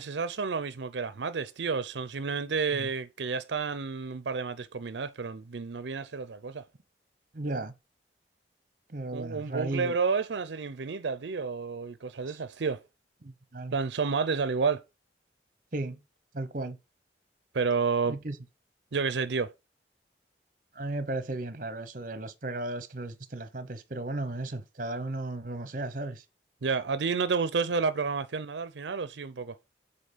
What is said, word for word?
Esas son lo mismo que las mates, tío. Son simplemente mm. que ya están un par de mates combinadas, pero no viene a ser otra cosa. Ya. Pero bueno, un bucle, bro, es una serie infinita, tío. Y cosas de esas, tío. Claro. Plan, son mates al igual. Sí, tal cual. Pero... ¿Qué sí? Yo qué sé, tío. A mí me parece bien raro eso de los programadores que no les gusten las mates. Pero bueno, eso, cada uno como sea, ¿sabes? Ya, ¿a ti no te gustó eso de la programación nada al final o sí un poco?